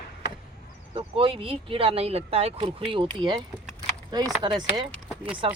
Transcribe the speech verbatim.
तो कोई भी कीड़ा नहीं लगता है, खुरखुरी होती है। तो इस तरह से ये सब